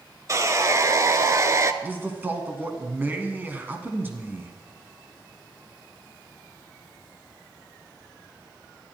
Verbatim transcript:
was the thought of what may happen to me.